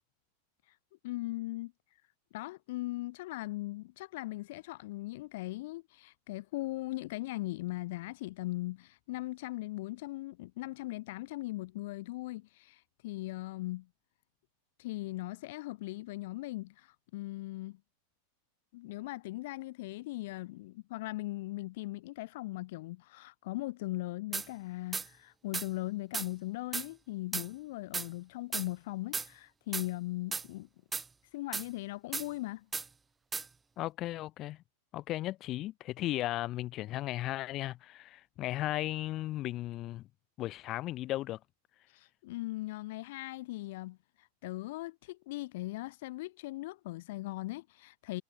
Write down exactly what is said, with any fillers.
Ừm, đó ừm, chắc là chắc là mình sẽ chọn những cái cái khu những cái nhà nghỉ mà giá chỉ tầm năm trăm đến bốn trăm năm trăm đến tám trăm nghìn một người thôi, thì ờm, thì nó sẽ hợp lý với nhóm mình. Ừm, nếu mà tính ra như thế thì ờ, hoặc là mình mình tìm những cái phòng mà kiểu có một giường lớn với cả một giường lớn với cả một giường đơn ấy, thì bốn người ở được trong cùng một phòng ấy, thì ờm, sinh hoạt như thế nó cũng vui mà. Ok, ok, ok, nhất trí. Thế thì à, mình chuyển sang ngày hai đi ha. Ngày hai mình buổi sáng mình đi đâu được? Ừm, ờ, ngày hai thì ờ, tớ thích đi cái ờ, xe buýt trên nước ở Sài Gòn ấy, thấy